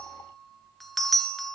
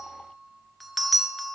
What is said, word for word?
(no speech)